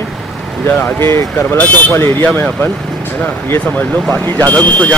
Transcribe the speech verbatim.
इधर आगे करबला चौक वाले एरिया में अपन, है ना, ये समझ लो। बाकी ज़्यादा कुछ तो